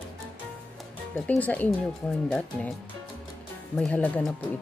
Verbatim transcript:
Dating sa inyo coin dot net, may halaga na po ito.